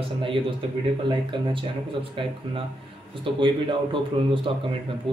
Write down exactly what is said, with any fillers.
पसंद आई है दोस्तों वीडियो को लाइक करना, चैनल को सब्सक्राइब करना। दोस्तों कोई भी डाउट हो प्रॉब्लम दोस्तों आप कमेंट में पूछ